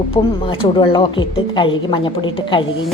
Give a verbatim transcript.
ഉപ്പും ചൂടുവെള്ളമൊക്കെ ഇട്ട് കഴുകി മഞ്ഞൾപ്പൊടി ഇട്ട് കഴുകി